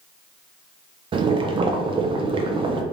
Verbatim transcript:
(no speech)